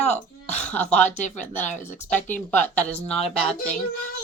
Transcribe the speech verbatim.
out a lot different than I was expecting, but that is not a bad thing.